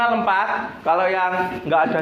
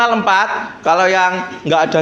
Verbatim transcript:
empat, kalau yang nggak ada